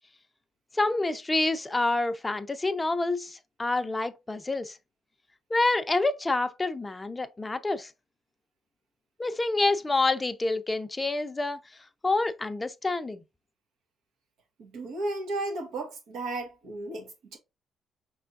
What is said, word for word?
Some mysteries or fantasy novels are like puzzles where every chapter man- matters. Missing a small detail can change the whole understanding. Do you enjoy the books that mix